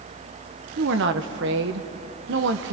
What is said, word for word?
You are not afraid. No one can